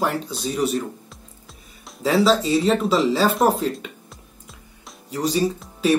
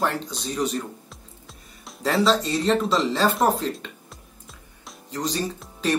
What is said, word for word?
point zero zero. Then the area to the left of it using table